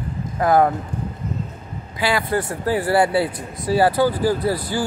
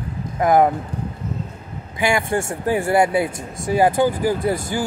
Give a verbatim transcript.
um, pamphlets and things of that nature. See, I told you they were just using